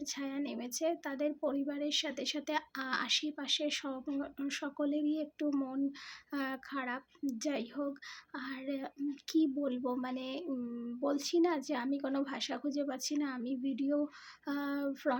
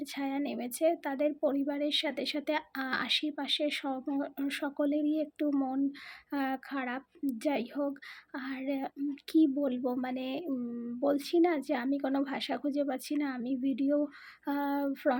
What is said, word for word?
ছায়া নেমেছে। তাদের পরিবারের সাথে সাথে আশেপাশে সকলেরই একটু মন খারাপ। যাই হোক, আর কি বলবো, মানে বলছি না যে আমি কোনো ভাষা খুঁজে পাচ্ছি না। আমি ভিডিও ফ্রন্ট